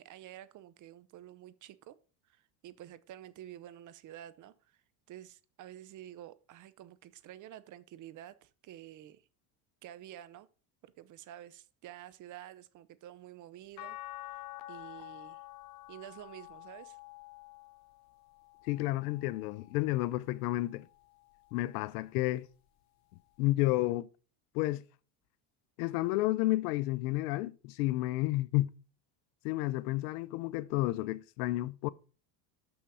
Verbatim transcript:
Allá era como que un pueblo muy chico y pues actualmente vivo en una ciudad, ¿no? Entonces a veces sí digo, ay, como que extraño la tranquilidad que, que había, ¿no? Porque pues sabes, ya ciudad es como que todo muy movido y, y no es lo mismo, ¿sabes? Sí, claro, entiendo, te entiendo perfectamente. Me pasa que yo, pues, estando lejos de mi país en general, sí me, sí me hace pensar en como que todo eso que extraño.